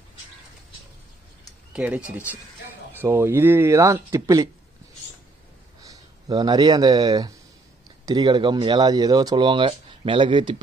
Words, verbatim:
கிடைச்சிடுச்சு. So இதுதான் திப்பிலி. நிறைய அந்த திரிகடுக்கம் ஏலாஜி ஏதோ சொல்லுவாங்க, மிளகு திப்பி